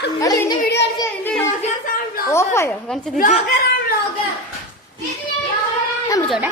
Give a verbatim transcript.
ഓഫായോ കാണിച്ചത് ഞാൻ പിടിച്ചോട്ടെ.